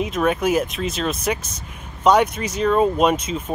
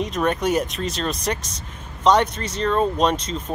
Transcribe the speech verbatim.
directly at three zero six, five three zero, one two four.